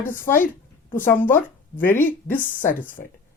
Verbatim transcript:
satisfied to somewhat very dissatisfied.